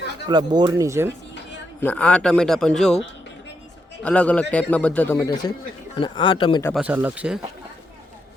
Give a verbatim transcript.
ઓલા બોરની જેમ. અને આ ટમેટા પણ જોઉં અલગ અલગ ટાઈપના બધા ટમેટા છે. અને આ ટમેટા પાછા અલગ છે.